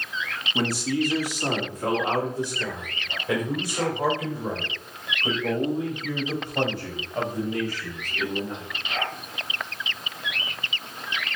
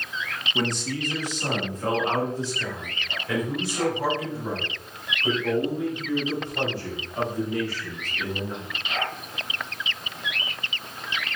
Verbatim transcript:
When Caesar's son fell out of the sky, and whoso hearkened right could only hear the plunging of the nations in the night.